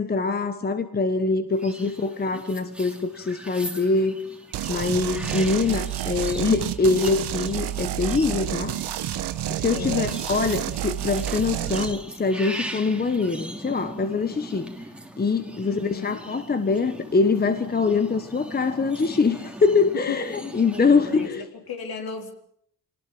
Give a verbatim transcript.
Entrar, sabe, pra ele, pra eu conseguir focar aqui nas coisas que eu preciso fazer. Mas, menina, é, ele aqui é terrível, tá? Se eu tiver, olha, se, pra você ter noção, se a gente for no banheiro, sei lá, vai fazer xixi, e você deixar a porta aberta, ele vai ficar olhando pra sua cara fazendo xixi. Então, Porque ele é novo.